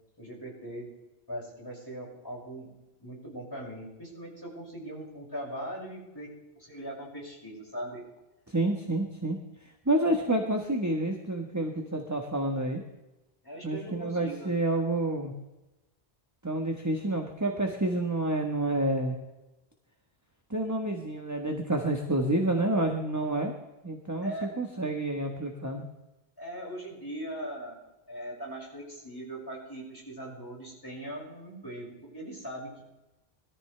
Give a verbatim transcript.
o G P T parece que vai ser algo muito bom para mim, principalmente se eu conseguir um, um trabalho e ver, conciliar com a pesquisa, sabe? Sim, sim, sim. Mas acho que vai conseguir, visto pelo que tu tá falando aí. Eu acho que não vai ser algo tão difícil não, porque a pesquisa não é, não é... Tem um nomezinho, né? Dedicação exclusiva, né? Eu acho que não é. Então é, você consegue aplicar. É, hoje em dia está é, mais flexível para que pesquisadores tenham um emprego, porque eles sabem que